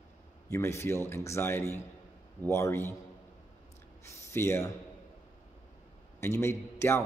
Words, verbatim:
You may feel anxiety, worry, fear, and you may doubt